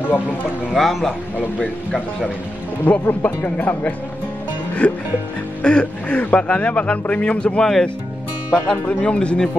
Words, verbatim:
dua puluh empat genggam lah kalau ikan sebesar ini. dua puluh empat genggam guys. Pakannya pakan premium semua guys. Pakan premium di sini.